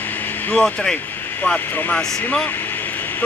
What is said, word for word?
due o tre, quattro massimo.